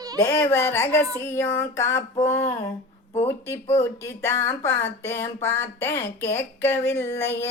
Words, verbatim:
தேவ ரகசியம் காப்போம். பூட்டி பூட்டி தான் பார்த்தேன் பார்த்தேன் கேட்கவில்லையே.